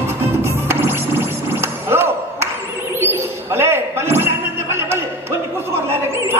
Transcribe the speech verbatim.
Halo? Balik, balik, balik, nanti balik, balik. Gua di kursus kok lari.